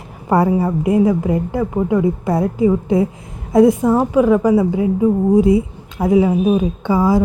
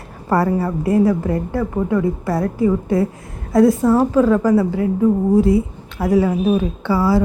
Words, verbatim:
பாருங்கள், அப்படியே இந்த ப்ரெட்டை போட்டு அப்படி பரட்டி விட்டு அது சாப்பிட்றப்ப அந்த ப்ரெட்டு ஊறி அதில் வந்து ஒரு காரம்